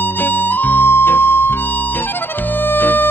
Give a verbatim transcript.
(no speech)